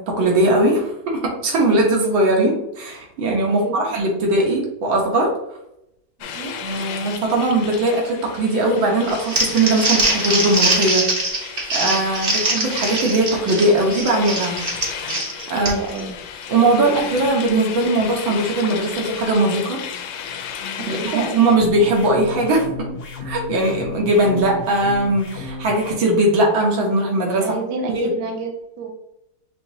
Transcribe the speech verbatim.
تقليدية أوي عشان ولادي صغيرين، يعني هُم في مراحل الابتدائي وأصغر. فطبعًا بتلاقي الأكل التقليدي أوي، وبعدين الأطفال في السن ده مثلًا بتحب رز وملوخية، آآ بتحب الحاجات اللي هي التقليدية أوي، دي باعملها. آمم وموضوع الأكل ده بالنسبة لي موضوع ساندوتشات المدرسة دي حاجة مرهقة، هُم مش بيحبوا أي حاجة يعني جبن لأ، حاجات كتير بيض لأ، مش عايزين نروح المدرسة. عايزين أكيد ناجتس و